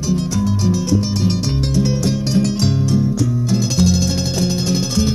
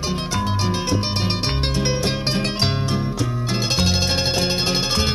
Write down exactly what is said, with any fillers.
(no speech)